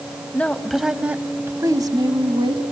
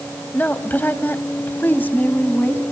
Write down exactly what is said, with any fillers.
No, but I meant, please, may we wait?